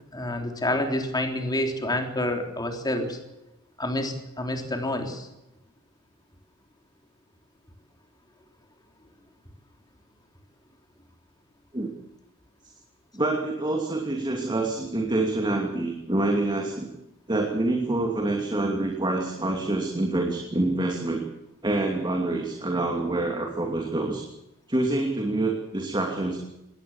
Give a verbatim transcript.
Uh, the challenge is finding ways to anchor ourselves amidst amidst the noise. But it also teaches us intentionality, reminding us that meaningful connection requires conscious invest- investment and boundaries around where our focus goes. Choosing to mute distractions